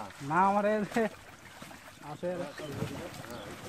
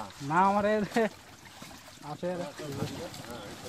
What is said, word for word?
না আমারে আছে